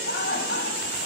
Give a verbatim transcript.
(no speech)